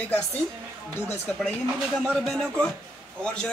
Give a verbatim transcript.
एक अस्सी दो गज कपड़ा ये मिलेगा हमारे बहनों को। और जो